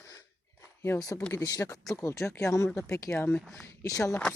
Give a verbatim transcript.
Yoksa bu gidişle kıtlık olacak. Yağmur da pek yağmıyor. İnşallah